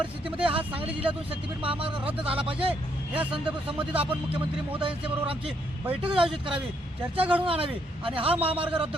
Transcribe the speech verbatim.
परिस्थितीमध्ये हा सांगली जिल्ह्यातून शक्तीपीठ महामार्ग रद्द झाला पाहिजे। या संदर्भ संबंधित आपण मुख्यमंत्री महोदयांचे बरोबर आमची बैठक आयोजित करावी, चर्चा घडवून आणावी आणि हा महामार्ग रद्द